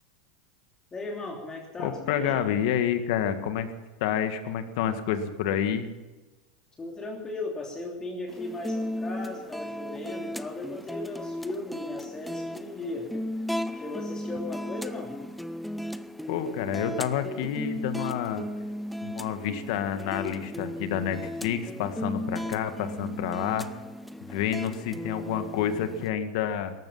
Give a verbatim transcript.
Daí, irmão, como é que tá? Tudo Opa, Gabi, bem? e aí, cara, como é que tu estás? Como é que estão as coisas por aí? Tudo tranquilo. Passei o fim de aqui mais por casa, tava chovendo e tal, daí botei meus filmes, minhas séries tudo em dia. Chegou a assistir alguma coisa ou não? Pô, cara, eu tava aqui dando uma, uma vista na lista aqui da Netflix, passando pra cá, passando pra lá, vendo se tem alguma coisa que ainda